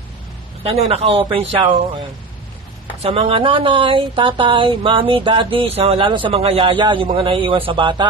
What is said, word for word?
Ano, naka-open siya. Oh. Sa mga nanay, tatay, mami, daddy, sa, lalo sa mga yaya, yung mga naiiwan sa bata.